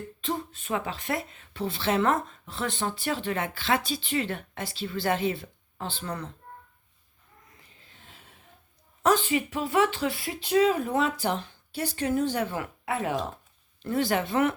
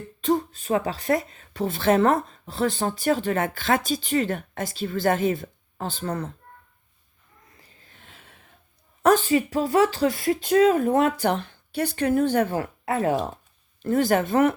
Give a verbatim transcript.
tout soit parfait pour vraiment ressentir de la gratitude à ce qui vous arrive en ce moment. Ensuite, pour votre futur lointain, qu'est-ce que nous avons? Alors, nous avons